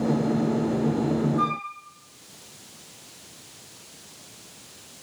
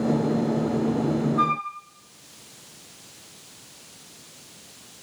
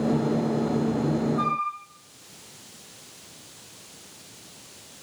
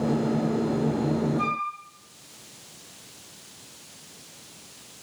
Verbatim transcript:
(no speech)